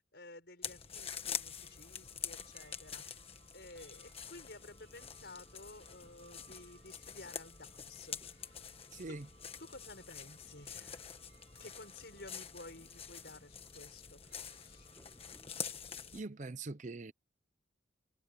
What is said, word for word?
eh, degli artisti, musicisti, eccetera. E, e quindi avrebbe pensato eh, di, di studiare al D A P S. Sì. Tu, tu cosa ne pensi? Che consiglio mi puoi, mi puoi dare su questo? Io penso che